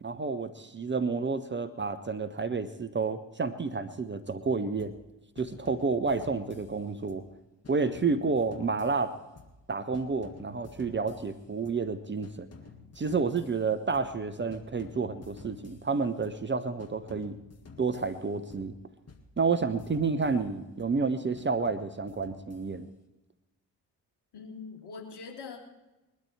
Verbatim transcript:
然后我骑着摩托车把整个台北市都像地毯式的走过一遍，就是透过外送这个工作。我也去过麻辣打工过，然后去了解服务业的精神。其实我是觉得大学生可以做很多事情，他们的学校生活都可以多彩多姿。那我想听听看你有没有一些校外的相关经验。嗯，我觉得